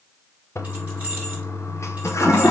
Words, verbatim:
(no speech)